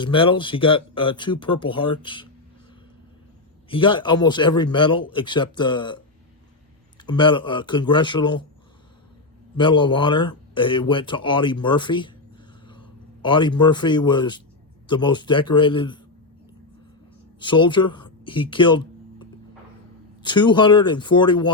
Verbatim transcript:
Medals, he got uh, two Purple Hearts. He got almost every medal except the uh, medal, uh, Congressional Medal of Honor. It went to Audie Murphy. Audie Murphy was the most decorated soldier. He killed two hundred forty-one